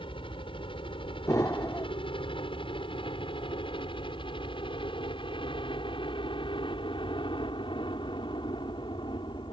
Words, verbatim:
(no speech)